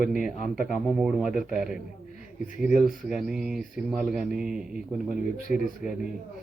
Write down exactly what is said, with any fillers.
కొన్ని అంతకు అమ్మ మూడు మాదిరి తయారైనాయి. ఈ సీరియల్స్ కానీ, సినిమాలు కానీ, ఈ కొన్ని కొన్ని వెబ్ సిరీస్ కానీ